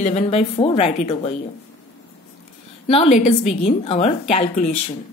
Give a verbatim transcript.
eleven by four, write it over here. Now let us begin our calculation.